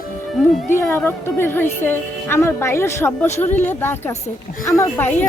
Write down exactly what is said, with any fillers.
মুখ দিয়ে রক্ত বের হয়েছে। আমার ভাইয়ের সব শরীরে দাগ আছে। আমার ভাইয়ের